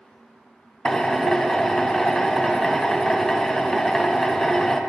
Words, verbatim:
(no speech)